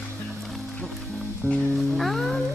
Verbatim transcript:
Um,